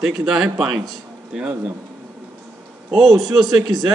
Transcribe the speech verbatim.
Tem que dar repaint. Tem razão. Ou se você quiser